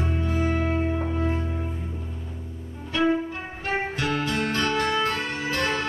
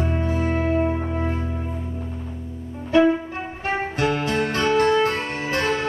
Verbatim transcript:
(no speech)